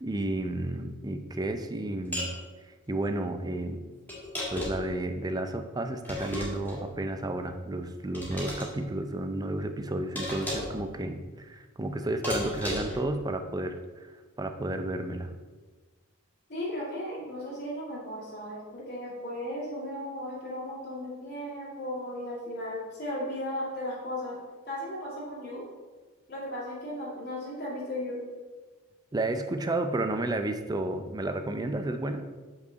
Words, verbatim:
Y, y qué es, y, y bueno, eh, pues la de, de Last of Us está saliendo apenas ahora, los, los nuevos capítulos, son nuevos episodios, entonces como que, como que estoy esperando que salgan todos para poder, para poder vérmela. Sí, creo que incluso así es lo mejor, ¿sabes? Porque después uno espera un montón de tiempo y al final se olvida de las cosas. Casi me pasa con You. Lo que pasa es que no, no sé si te has visto You. La he escuchado, pero no me la he visto. ¿Me la recomiendas? ¿Es buena?